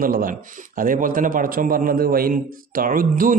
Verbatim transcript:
എന്നുള്ളതാണ്. അതേപോലെ തന്നെ പടച്ചോൻ പറഞ്ഞത് വൈൻ തഉദ്ദു